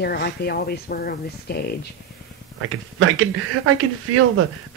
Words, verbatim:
They're like they always were on the stage. I can, I can, I can feel the